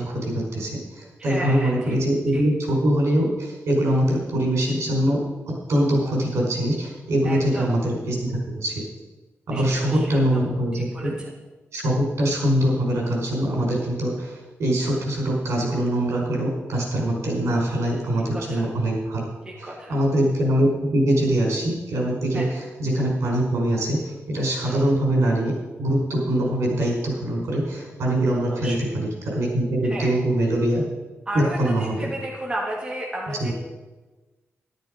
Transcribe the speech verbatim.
ক্ষতি করতেছে। তাই হ্যাঁ, আমি হ্যাঁ। মনে করি ঠিক, যে ঠিক। এগুলো ছোট হলেও এগুলো আমাদের পরিবেশের জন্য অত্যন্ত ক্ষতিকর জিনিস। এগুলো থেকে একদম। আমাদের বেঁচে থাকা উচিত। আবার নিশ্চয়ই, নিশ্চয়ই। শহরটা একদম নোংরা হয়ে ঠিক যাচ্ছে। বলেছেন। শহরটা সুন্দরভাবে রাখার জন্য আমাদের কিন্তু এই ছোট্ট, ছোট কাজগুলো নোংরাগুলো রাস্তার মধ্যে না ফেলাই ঠিক আমাদের জন্য কথা, অনেক ভালো। ঠিক কথা। আমাদের গ্রামের দিকে যদি আসি, গ্রামের দিকে হ্যাঁ। যেখানে পানি জমে আছে, এটা হুম। সাধারণভাবে না নিয়ে গুরুত্বপূর্ণভাবে দায়িত্ব পালন করে পানিগুলো আমরা ফেলতে অবশ্যই। পারি। কারণ এখান থেকে হ্যাঁ। ডেঙ্গু, ম্যালেরিয়া আরো একটা উৎপন্ন দিক হবে। ভেবে দেখুন আমরা যে আমরা জি। যে